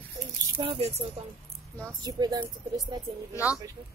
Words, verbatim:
Špávěc jsou tam. No. Že pojede to tady ztracení. No.